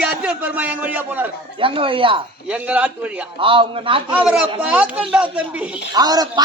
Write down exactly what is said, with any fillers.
அர்ஜுன் பெருமா எங்க வழியா போனாரு. எங்க வழியா? எங்க நாட்டு வழியா. உங்க நாட்டு அவரை பார்த்தா தம்பி அவரை